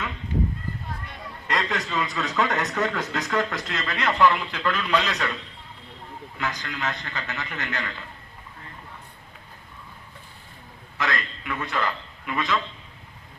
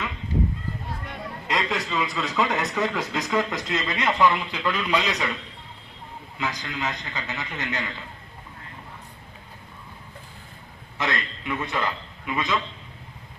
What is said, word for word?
A plus B whole square is called A square plus B square plus two A B అని ఆ formula చెప్పాడు. మళ్ళీ వేసాడు. Master master నాకు అర్థం కావట్లేదండి అన్నట. అరే నువ్వు కూర్చోరా, నువ్వు కూర్చో.